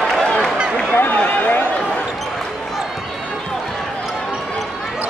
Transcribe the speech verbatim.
Regardless, right?